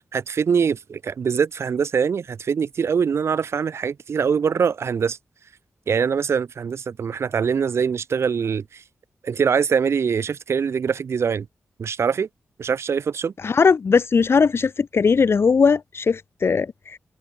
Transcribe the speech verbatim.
هتفيدني في... ك- بالذات في هندسه، يعني هتفيدني كتير قوي ان انا اعرف اعمل حاجات كتير قوي بره هندسه. يعني انا مثلا في هندسه، طب ما احنا اتعلمنا ازاي نشتغل. انت لو عايز تعملي شيفت كارير دي جرافيك ديزاين، مش هتعرفي، مش عارفه تشتغلي فوتوشوب. هعرف، بس مش هعرف اشفت كارير اللي هو شيفت